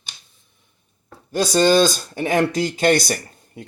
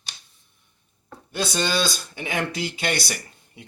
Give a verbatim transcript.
This is an empty casing. You